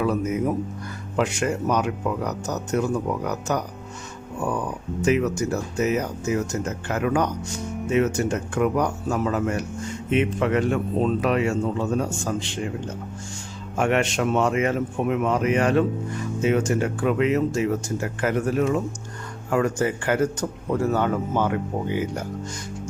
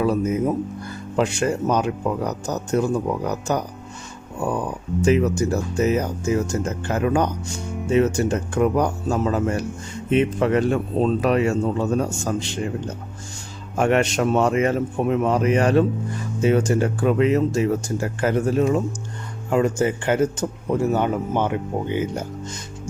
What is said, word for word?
നീങ്ങും. പക്ഷേ മാറിപ്പോകാത്ത, തീർന്നു പോകാത്ത ദൈവത്തിൻ്റെ ദയ, ദൈവത്തിൻ്റെ കരുണ, ദൈവത്തിൻ്റെ കൃപ നമ്മുടെ മേൽ ഈ പകലിലും ഉണ്ട് എന്നുള്ളതിന് സംശയമില്ല. ആകാശം മാറിയാലും ഭൂമി മാറിയാലും ദൈവത്തിൻ്റെ കൃപയും ദൈവത്തിൻ്റെ കരുതലുകളും അവിടുത്തെ കരുത്തും ഒരു നാളും മാറിപ്പോകുകയില്ല.